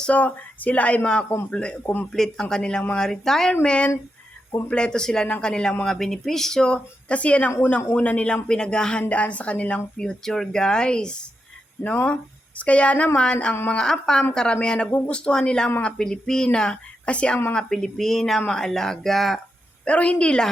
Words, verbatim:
So, sila ay mga complete ang kanilang mga retirement, kumpleto sila ng kanilang mga benepisyo, kasi yan ang unang-una nilang pinaghahandaan sa kanilang future, guys. No? Kaya naman, ang mga APAM, karamihan nagugustuhan nila ang mga Pilipina, kasi ang mga Pilipina maalaga. Pero hindi lahat.